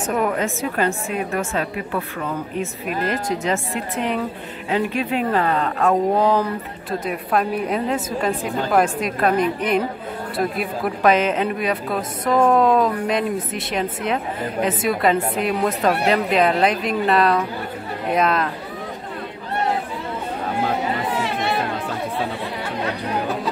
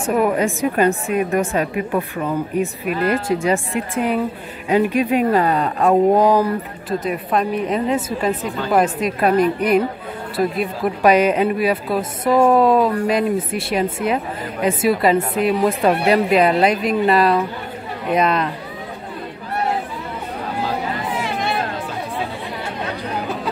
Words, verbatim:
So as you can see, those are people from East Village just sitting and giving a, a warmth to the family. And as you can see, people are still coming in to give goodbye. And we have got so many musicians here. As you can see, most of them, they are living now. Yeah.